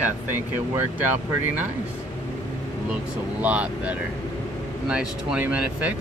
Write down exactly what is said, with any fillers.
I think it worked out pretty nice. Looks a lot better. Nice twenty minute fix.